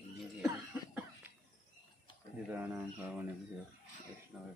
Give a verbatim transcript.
Nirana bhavana